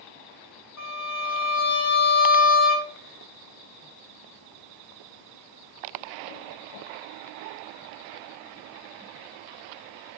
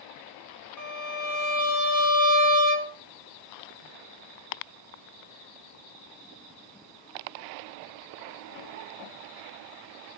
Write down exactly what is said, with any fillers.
(no speech)